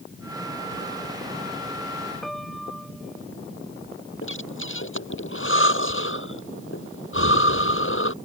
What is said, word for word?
(no speech)